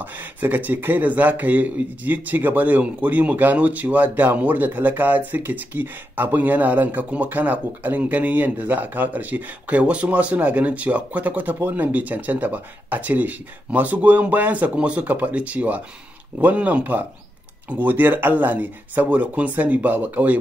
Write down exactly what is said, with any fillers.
suka ce kai da za ka yi ci gaba da yunkuri mu gano cewa damuwar da talaka suke ciki abin yana ranka kuma kana kokarin ganin yadda za a kawo ƙarshe. Kai wasu ma suna ganin cewa kwata-kwata fa wannan bai cancanta ba a cire shi. Masu goyon bayansa kuma suka faɗi cewa wannan fa godiyar Allah ne saboda kun sani ba ba kawai